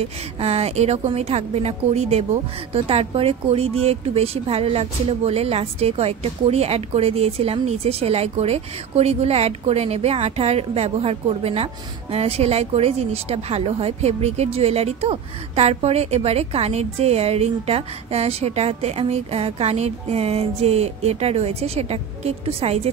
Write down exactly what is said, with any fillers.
এরকমই থাকবে না, কড়ি দেব। তো তারপরে কড়ি দিয়ে একটু বেশি ভালো লাগছিল বলে লাস্টে কয়েকটা কড়ি অ্যাড করে দিয়েছিলাম নিচে সেলাই করে। কড়িগুলো অ্যাড করে নেবে, আঠার ব্যবহার করবে না, সেলাই করে জিনিসটা ভালো হয়, ফেব্রিকের জুয়েলারি তো। তারপরে এবারে কানের যে ইয়াররিংটা সেটাতে আমি কানের যে এটা রয়েছে সেটাকে একটু সাইজে